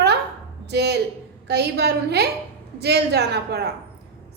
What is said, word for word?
पड़ा जेल, कई बार उन्हें जेल जाना पड़ा।